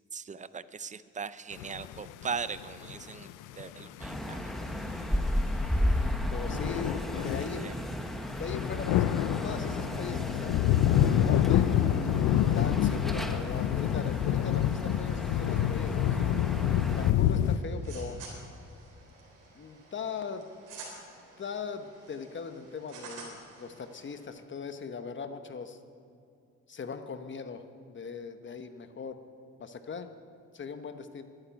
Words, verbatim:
Sí, la verdad que sí está genial, compadre, como dicen de los mexicanos. Pero sí, de ahí, de ahí fuera, pues, todas esas especies, estábamos seguros, ahorita, ahorita no está feo, tampoco está feo, pero está, está dedicado en el tema de los taxistas y todo eso, y la verdad muchos se van con miedo de, de ahí, mejor masacrar sería un buen destino.